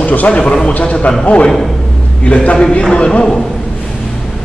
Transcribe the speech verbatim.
muchos años, pero una muchacha tan joven y la estás viviendo de nuevo.